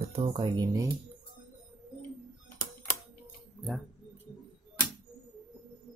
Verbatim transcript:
itu kayak gini ya.